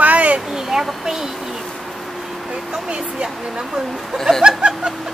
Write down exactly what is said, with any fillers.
ไปปีแล้วก็ปีอีกต้องมีเสียงเลยนะมึง